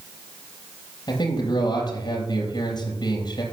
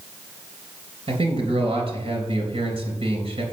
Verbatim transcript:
I think the girl ought to have the appearance of being